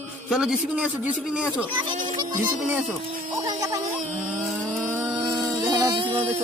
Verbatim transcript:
চলো জেসিবি নিয়ে এসো, জেসিবি নিয়ে এসো, জেসিবি নিয়ে এসো।